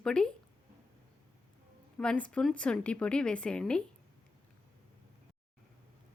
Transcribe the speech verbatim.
పొడి, one spoon శొంఠి పొడి వేసేయండి.